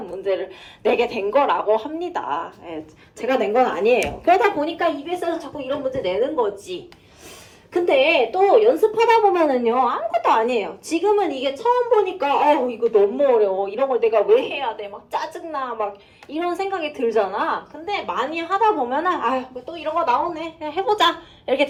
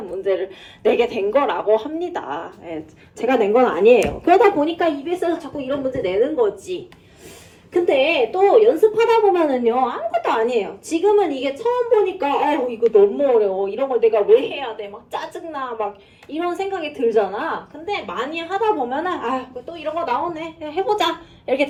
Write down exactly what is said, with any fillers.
문제를 내게 된 거라고 합니다. 예, 제가 낸 건 아니에요. 그러다 보니까 이비에스에서 자꾸 이런 문제 내는 거지. 근데 또 연습하다 보면은요, 아무것도 아니에요. 지금은 이게 처음 보니까 아우 이거 너무 어려워, 이런 걸 내가 왜 해야 돼, 막 짜증나, 막 이런 생각이 들잖아. 근데 많이 하다 보면은 아 또 이런 거 나오네, 그냥 해보자 이렇게